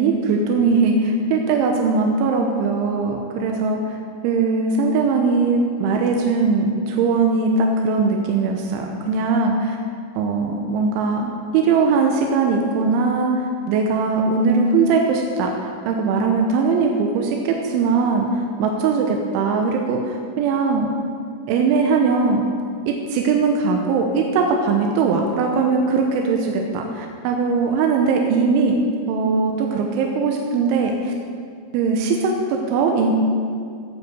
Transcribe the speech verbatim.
이 불똥이 튈 때가 좀 많더라고요. 그래서 그 상대방이 말해 준 조언이 딱 그런 느낌이었어요. 그냥 어 뭔가 필요한 시간이 있거나 '내가 오늘은 혼자 있고 싶다.'라고 말하면 당연히 보고 싶겠지만 맞춰 주겠다. 그리고 그냥 애매하면 이 지금은 가고 이따가 밤에 또 와."라고 하면 "그렇게도 해 주겠다."라고 하는데 이미 저도 그렇게 해 보고 싶은데 그 시작부터 이